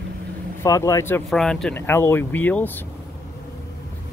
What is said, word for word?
Fog lights up front and alloy wheels.